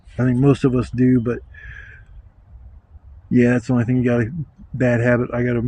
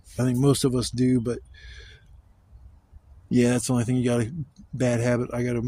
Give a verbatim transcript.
I think most of us do, but yeah, that's the only thing you got a bad habit I got to